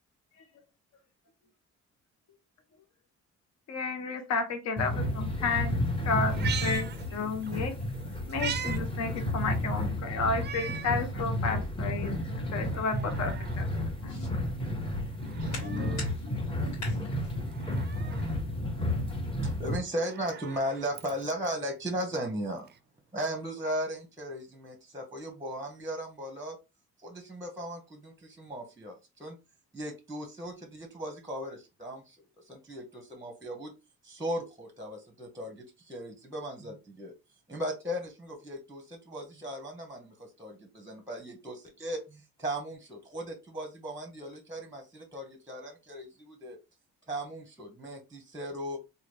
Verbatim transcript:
Diğerini tahtakeler alırdım. Her şarkı ye. Mexe do sangue tomar que é um canhão, e caras que eu faço aí, isso vai botar a ficha. ببین سعید من تو ملق پلق علکی نزنی ها. من امروز قراره این کریزی مهدی صفایی رو با هم بیارم بالا، خودشون بفهمن کدوم توشون مافیاست. چون یک دو سه و که دیگه تو بازی کاورش شد تمام شد. اصلا تو یک دو سه مافیا بود سر خورد توسط تارگتی که کریزی به من زد دیگه. این بعد ترنش میگفت یک دو سه تو بازی شهروند من میخواست تارگت بزنه. بعد یک دو سه که تموم شد. خودت تو بازی با من دیالوگ کردی، مسیر تارگت کردن کریزی بوده، تموم شد. مهدی سه رو